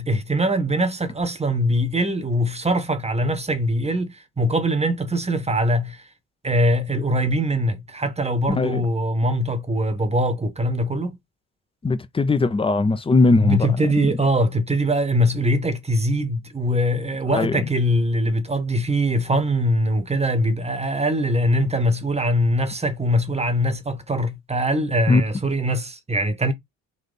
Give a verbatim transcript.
اهتمامك بنفسك اصلا بيقل، وفي صرفك على نفسك بيقل، مقابل ان انت تصرف على آه القريبين منك، حتى لو أيوة. برضو مامتك وباباك والكلام ده كله. بتبتدي تبقى مسؤول منهم بقى بتبتدي يعني. اه تبتدي بقى مسؤوليتك تزيد، أيوة. ووقتك اللي بتقضي فيه فن وكده بيبقى اقل، لان انت مسؤول عن نفسك ومسؤول عن ناس اكتر، اقل آه مم. سوري، ناس يعني تاني.